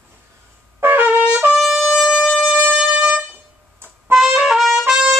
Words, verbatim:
(no speech)